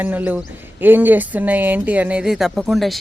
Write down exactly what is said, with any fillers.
ఏం చేస్తున్నాయి ఏంటి అనేది తప్పకుండా